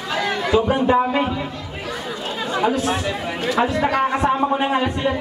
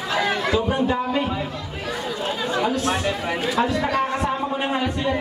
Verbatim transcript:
Sobrang dami. Halos, halos nakakasama ko ng alas